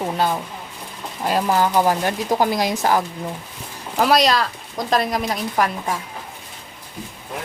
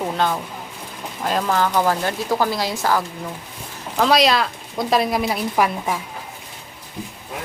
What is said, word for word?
tunaw. Ayan mga ka-wonder, dito kami ngayon sa Agno. Mamaya, punta rin kami ng Infanta.